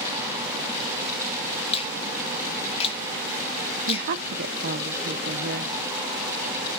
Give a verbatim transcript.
You have to get talented people here.